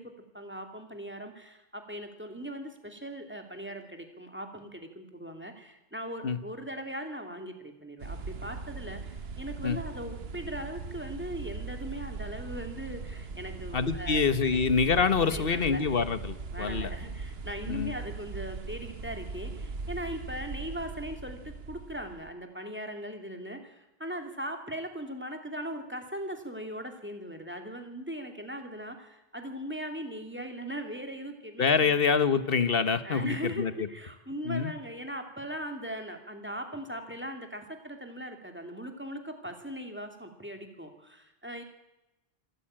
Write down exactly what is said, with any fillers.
போட்டிருப்பாங்க ஆப்பம், பணியாரம். அப்ப எனக்கு தோணும் இங்க வந்து ஸ்பெஷல் அ பணியாரம் கிடைக்கும், ஆப்பம் கிடைக்கும்னு போடுவாங்க. நான் ஒரு ம். ஒரு தடவையாவது நான் வாங்கி ட்ரை பண்ணிருவேன். அப்படி பார்த்ததுல எனக்கு வந்து ம். அத ஒப்பிடுற அளவுக்கு வந்து எந்த இதுவுமே அந்த அளவு வந்து எனக்கு அ அதுக்கு எ சி நிகரான ஒரு சுவைன்னு வரல எங்கேயும் வர்றதில்ல. வரல. வரல. நான் இன்னுமே ம். அது கொஞ்சம் தேடிக்கிட்டு தான் இருக்கேன். ஏன்னா, இப்ப நெய் வாசனைன்னு சொல்லிட்டு குடுக்குறாங்க. அந்த பணியாரங்கள் இதுன்னு. ஆனா, அது சாப்பிடையில கொஞ்சம் மணக்குது. ஆனா, ஒரு கசந்த சுவையோட சேர்ந்து வருது. அது வந்து எனக்கு என்ன ஆகுதுன்னா, அது உண்மையாவே நெய்யா? இல்லன்னா வேற எதுவும் வேற கெமிக்கல் எதையாவது ஊத்துறீங்களாடா? அ அப்படிங்கிற மாரி இருக்கு. ம். உண்மதாங்க. ஏன்னா, அப்பலாம் அந்த ந அந்த ஆப்பம் சாப்பிடையலாம் அந்த கசக்கிற தன்மைலாம் இருக்காது. அந்த முழுக்க முழுக்க பசு நெய் வாசம் அப்படி அடிக்கும். அ